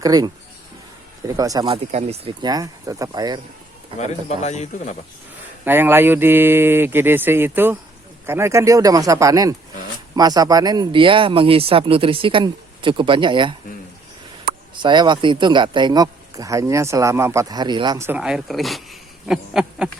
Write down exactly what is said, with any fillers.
kering. Jadi kalau saya matikan listriknya tetap air. Kemarin sempat layu itu kenapa? Nah yang layu di G D C itu karena kan dia udah masa panen. Uh-huh. Masa panen dia menghisap nutrisi kan cukup banyak ya. Hmm. Saya waktu itu nggak tengok hanya selama empat hari langsung air kering. Oh.